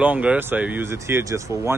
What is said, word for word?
longer, so I use it here just for one